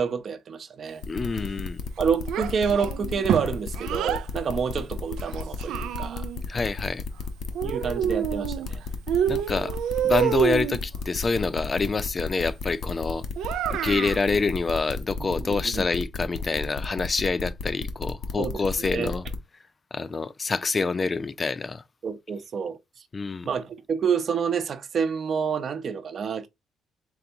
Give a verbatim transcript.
うことやってましたね。うん、まあ、ロック系はロック系ではあるんですけど、なんかもうちょっとこう歌物というか、はいはい、いう感じでやってましたね。なんかバンドをやるときってそういうのがありますよね。やっぱりこの受け入れられるにはどこをどうしたらいいかみたいな話し合いだったり、こう方向性の、ね、あの作戦を練るみたいな。そうそうそう、うん、まあ結局そのね作戦もなんていうのかな、